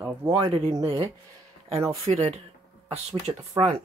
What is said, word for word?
I've wired it in there and I've fitted a switch at the front.